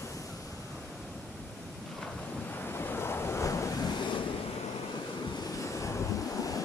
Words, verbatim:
(no speech)